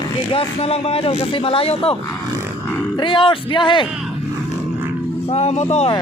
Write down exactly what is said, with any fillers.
Okay, gas na lang mga idol kasi malayo to. three hours biyahe sa motor.